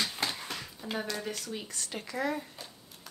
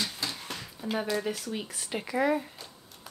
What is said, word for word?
another This Week sticker.